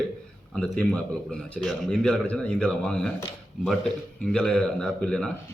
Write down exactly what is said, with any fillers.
அந்த தீம் ஆப்பில் கொடுங்க. சரியா? நம்ம இந்தியாவில் கிடச்சுன்னா இந்தியாவில் வாங்குங்க. பட் இந்தியாவில் அந்த ஆப் இல்லைன்னா